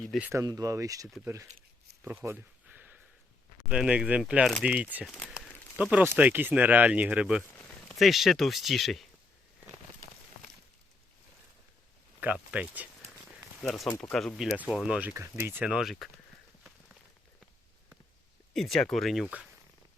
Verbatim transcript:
І десь там на два вище тепер проходив. Один екземпляр, дивіться. То просто якісь нереальні гриби. Цей ще товстіший. Капець. Зараз вам покажу біля свого ножика. Дивіться, ножик. І ця коренюка.